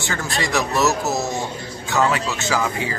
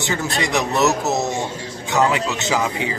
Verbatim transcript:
Here to see the local comic book shop here.